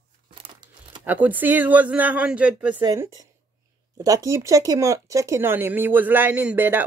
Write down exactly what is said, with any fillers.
I could see it wasn't a hundred percent. But I keep checking, checking on him. He was lying in bed at